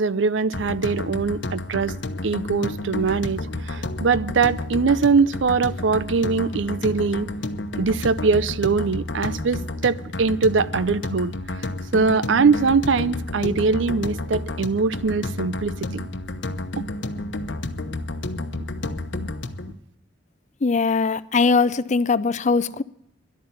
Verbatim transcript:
Everyone's had their own address egos to manage, but that innocence for a forgiving easily disappears slowly as we step into the adulthood. So, and sometimes I really miss that emotional simplicity. Yeah, I also think about how school